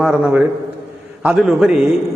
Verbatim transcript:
മാറുന്നവർ അതിലുപരി